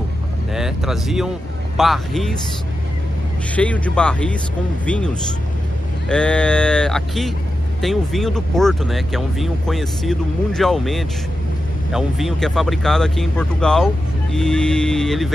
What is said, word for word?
né? Traziam barris, cheio de barris com vinhos. É, aqui tem o vinho do Porto, né? Que é um vinho conhecido mundialmente. É um vinho que é fabricado aqui em Portugal e ele